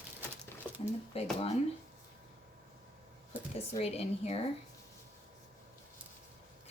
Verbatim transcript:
and the big one. Put this right in here.